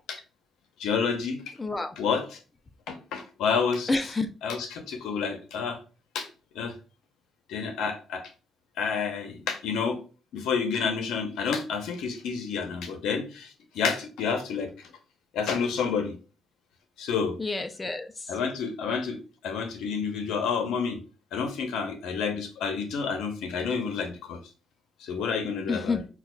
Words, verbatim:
Geology? Wow. What? Well, I was I was skeptical, like, ah, uh, then I, I, I, you know, before you gain admission, I don't, I think it's easier now, but then you have to, you have to like, you have to know somebody. So Yes, I yes. went to, I went to, I went to the individual. Oh, mommy, I don't think I, I like this. I, it don't- I don't think I don't even like the course. So what are you gonna do about it?